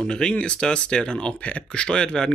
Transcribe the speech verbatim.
ein Ring ist das, der dann auch per App gesteuert werden